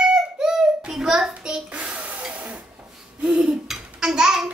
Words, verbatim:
Happy birthday. And then